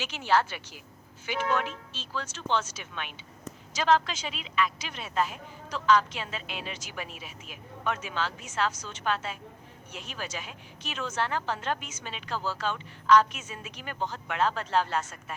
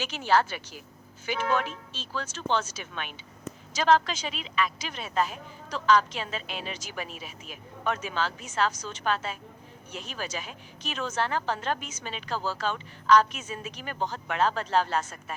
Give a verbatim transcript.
लेकिन याद रखिए, fit body equals to positive mind. जब आपका शरीर एक्टिव रहता है तो आपके अंदर एनर्जी बनी रहती है और दिमाग भी साफ सोच पाता है। यही वजह है कि रोजाना पंद्रह बीस मिनट का वर्कआउट आपकी जिंदगी में बहुत बड़ा बदलाव ला सकता है।